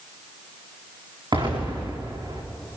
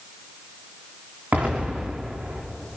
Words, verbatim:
(no speech)